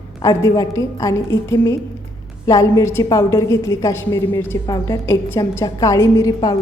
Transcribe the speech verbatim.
अर्धी वाटी आणि इथे मी लाल मिरची पावडर घेतली, काश्मीरी मिरची पावडर, एक चमचा काळी मिरी पावडर,